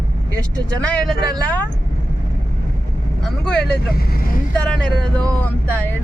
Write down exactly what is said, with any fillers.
ಎಷ್ಟು ಜನ ಹೇಳಿದ್ರಲ್ಲ, ನನಗೂ ಹೇಳಿದ್ರು ನಿನ್ ಥರನೇ ಇರೋದು ಅಂತ ಹೇಳಿ